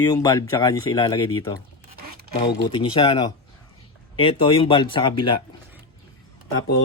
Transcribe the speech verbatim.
yung valve tsaka nyo siya ilalagay dito. Pahugutin nyo siya, no? Ito yung valve sa kabila. Tapos